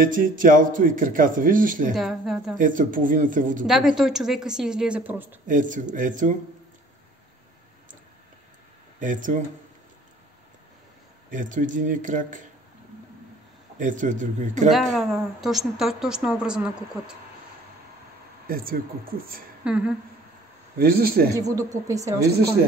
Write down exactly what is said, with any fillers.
Ети тялото и краката, виждаш ли? Да, да, да. Ето половината водопад. Да, бе, той човека си излезе просто. Ето, ето. Ето. Ето единия крак. Ето е другия крак. Да, да, да. Точно, точно образа на куклата. Ето е куклата. Mm-hmm. Виждаш ли? Диво до попа и срещу. Виждаш ли?